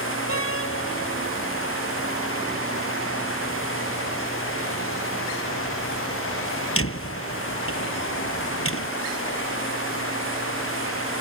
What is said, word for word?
(no speech)